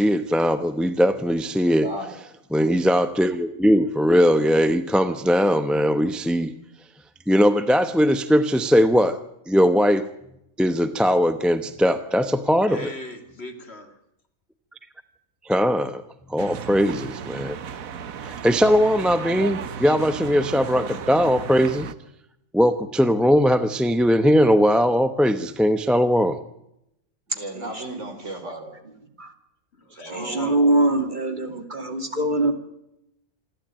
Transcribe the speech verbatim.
see it now, but we definitely see it when he's out there with you, for real. Yeah, he comes down, man. We see, you know, but that's where the scriptures say what? Your wife is a tower against death. That's a part of it. Hey, big God, all praises, man. Hey, Shalom, Naveen. Yabashim Yashabrakata, all praises. Welcome to the room. I haven't seen you in here in a while. All praises, King. Shalom. Yeah, Naveen don't care about it. Shalom. Shalom, Elder Makai. What's going on?